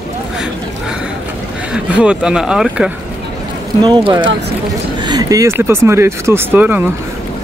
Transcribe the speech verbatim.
Вот она, арка новая. И если посмотреть в ту сторону,